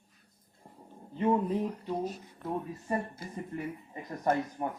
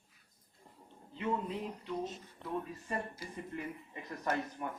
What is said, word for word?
You need to do the self-discipline exercise once.